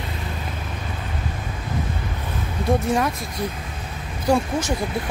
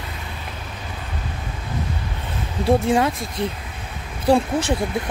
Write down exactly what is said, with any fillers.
до двенадцати, потом кушать, отдыхать.